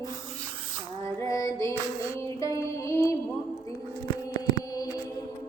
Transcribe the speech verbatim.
शारदे निडै मुक्ति